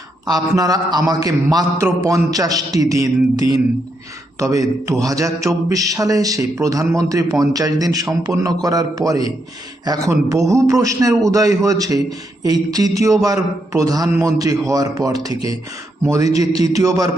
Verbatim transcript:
আপনারা আমাকে মাত্র পঞ্চাশটি দিন দিন। তবে দু হাজার চব্বিশ সালে এসে প্রধানমন্ত্রী পঞ্চাশ দিন সম্পন্ন করার পরে এখন বহু প্রশ্নের উদয় হয়েছে এই তৃতীয়বার প্রধানমন্ত্রী হওয়ার পর থেকে। মোদিজি তৃতীয়বার